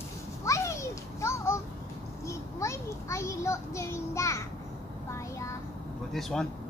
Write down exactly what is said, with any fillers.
Why are you not of, you, why are you not doing that? By, uh, what, this one?